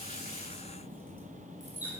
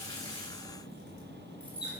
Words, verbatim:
(no speech)